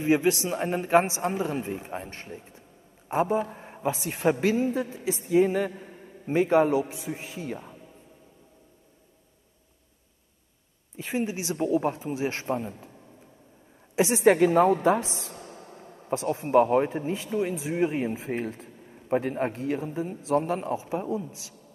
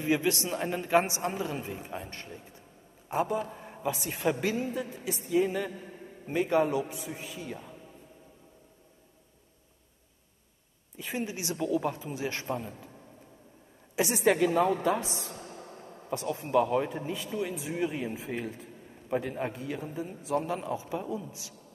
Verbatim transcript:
wir wissen, einen ganz anderen Weg einschlägt. Aber was sie verbindet, ist jene Megalopsychia. Ich finde diese Beobachtung sehr spannend. Es ist ja genau das, was offenbar heute nicht nur in Syrien fehlt, bei den Agierenden, sondern auch bei uns.